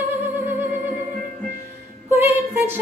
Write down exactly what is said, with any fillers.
Green fish